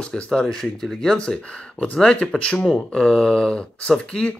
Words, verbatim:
старейшей интеллигенции. Вот знаете, почему э, совки